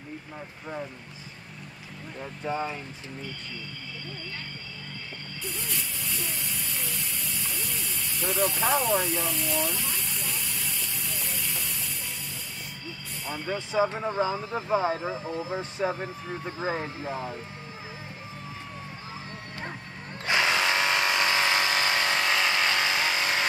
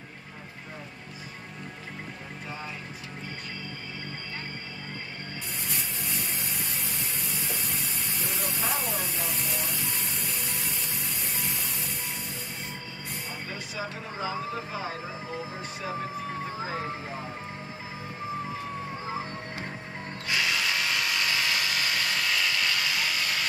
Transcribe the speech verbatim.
Meet my friends. They're dying to meet you. To the power, young ones. Under seven around the divider, over seven through the graveyard.